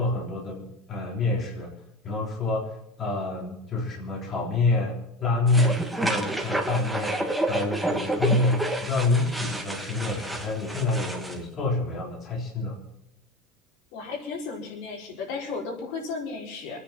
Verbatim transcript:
做很多的呃面食，比方说呃就是什么炒面、拉面或者是拌面，还有什么油面。不知道您自己平时有呃你现在有有做什么样的菜系呢？我还挺喜欢吃面食的，但是我都不会做面食。